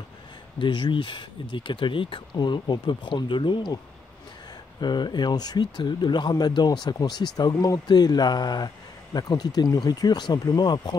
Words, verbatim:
des juifs et des catholiques, on, on peut prendre de l'eau. Euh, et ensuite, le ramadan, ça consiste à augmenter la, la quantité de nourriture, simplement à prendre